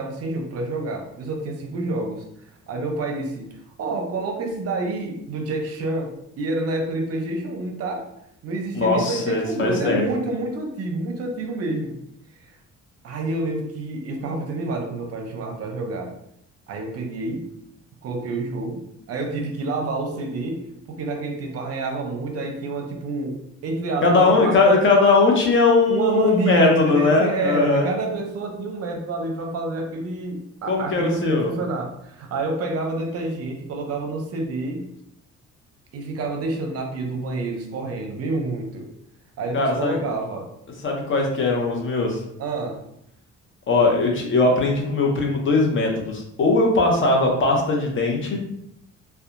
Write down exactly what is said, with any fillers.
sem jogo pra jogar. Eu só tinha cinco jogos. Aí meu pai disse, ó, oh, coloca esse daí do Jack Chan. E era na época de PlayStation um, tá? Não existia Nossa, PlayStation um, faz é muito, muito antigo, muito antigo mesmo. Aí eu lembro que eu ficava muito animado quando meu pai me chamava pra jogar. Aí eu peguei, coloquei o jogo, aí eu tive que lavar o C D, porque naquele tempo arranhava muito, aí tinha uma, tipo um... Entre aspas, cada, um, cada, cada um tinha um, um método, né? É, é. Cada pessoa tinha um método ali pra fazer aquele... Como que era o seu? Funcionar. Aí eu pegava detergente, colocava no C D e ficava deixando na pia do banheiro escorrendo, bem muito. Aí depois eu colocava. Sabe quais que eram os meus? Ah... Ó, eu, eu aprendi com meu primo dois métodos. Ou eu passava pasta de dente